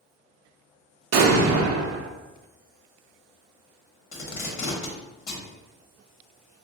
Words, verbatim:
(no speech)